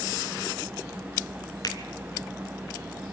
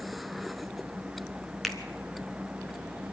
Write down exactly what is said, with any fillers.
(no speech)